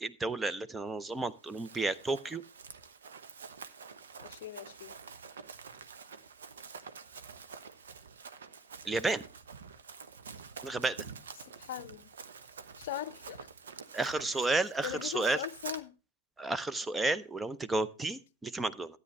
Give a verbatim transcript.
الدولة التي نظمت أولمبياد طوكيو؟ عشرين عشرين. اليابان. الغباء ده. سبحان الله. مش عارفة. آخر سؤال آخر سؤال آخر سؤال ولو أنت جاوبتيه ليكي ماكدونالدز.